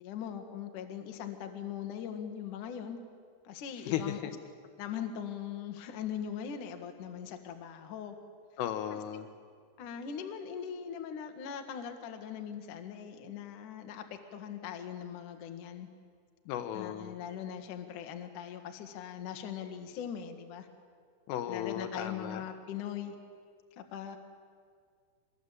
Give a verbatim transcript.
Alam mo kung puwedeng isantabi muna 'yun, 'yung mga 'yun. Kasi ibang usapan naman 'tong ano niyo ngayon, eh, about naman sa trabaho. Kasi, Oo. ah, hindi man hindi naman na natatanggal talaga na minsan na, eh, na naapektuhan tayo ng mga ganiyan. Ah, Oo. lalo na siyempre ano tayo kasi sa nationalism, eh, 'di ba? Lalo na Oo, tayong mga tama. Pinoy kapag